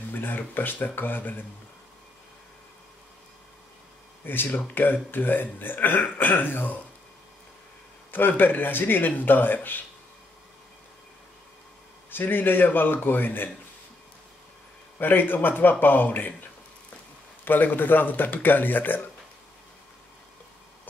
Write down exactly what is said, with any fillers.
Minä rupean sitä kaivelemaan. Ei sillä ole käyttöä ennen. Joo. Toin perään sininen taivas. Sininen ja valkoinen. Värit omat vapauden. Paljonko tätä on tätä pykäliä täällä?